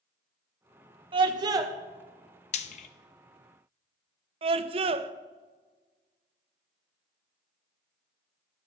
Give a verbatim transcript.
Mert'e! Mert'e!